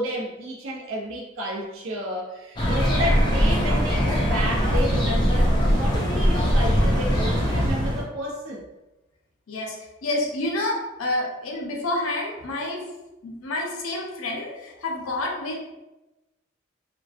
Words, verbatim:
them each and every culture, you know, so that they, when they go back, they remember not only your culture, they also remember the person. Yes, yes. You know, uh, in beforehand, my my same friend have gone with